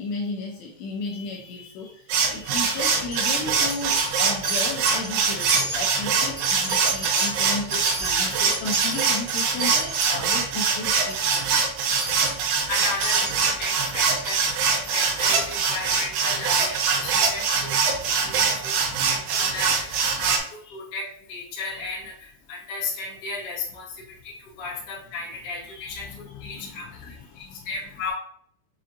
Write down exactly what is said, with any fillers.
imaginative, imaginative. So it teaches children to observe education, appreciate beauty, implement experience. So complete education is how it teaches children. Another important factor is encourage environmental learning. Students should experience to learn how to protect nature and understand their responsibility towards the planet. Education should teach, uh, teach them how